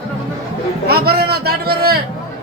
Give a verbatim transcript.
ಬರ್ರಿ ನಾ ದಾಟಿ ಬರ್ರಿ